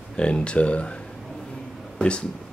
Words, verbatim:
And uh, this